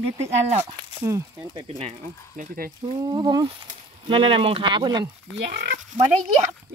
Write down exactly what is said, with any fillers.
เนื้อตึกอันแล้วอืมงั้นไปเป็นหนาวเนื้อที่ไทยโอ้บงนั่นนั่นมองขาเพื่อนมันยับบ่ได้ยับ